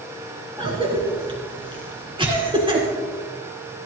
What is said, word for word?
(no speech)